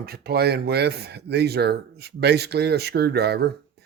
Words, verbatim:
to playing with. These are basically a screwdriver.